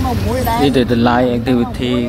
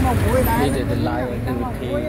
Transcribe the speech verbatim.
Đi từ the live activity